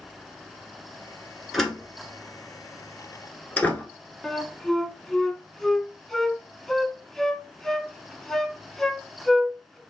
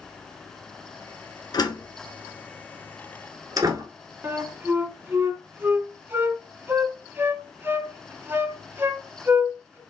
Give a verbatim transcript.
(no speech)